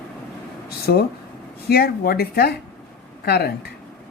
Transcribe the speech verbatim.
So here what is the current?